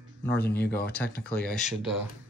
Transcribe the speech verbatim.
Northern Hugo. Technically, I should uh,